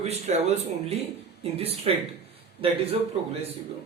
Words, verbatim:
which travels only in the straight. That is a progressive loan.